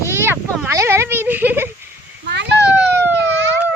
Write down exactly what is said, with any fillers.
ஏய் அப்பா மழை வேற பெய்யுது. மழை